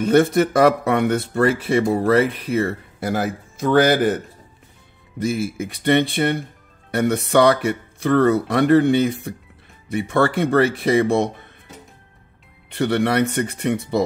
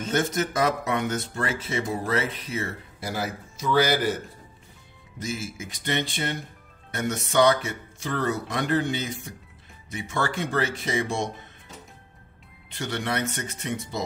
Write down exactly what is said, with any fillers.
lift it up on this brake cable right here, and I threaded the extension and the socket through underneath the, the parking brake cable to the nine sixteenths bolt.